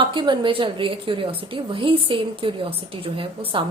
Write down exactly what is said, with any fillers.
आपके मन में चल रही है क्यूरियोसिटी, वही सेम क्यूरियोसिटी जो है वो सामने